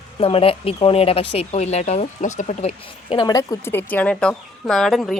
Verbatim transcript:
നമ്മുടെ ബിഗോണിയുടെ. പക്ഷേ ഇപ്പോൾ ഇല്ല കേട്ടോ, അത് നഷ്ടപ്പെട്ടു പോയി. ഇത് നമ്മുടെ കുച്ചു തെറ്റിയാണ് കേട്ടോ, നാടൻ ബ്രീഡ്.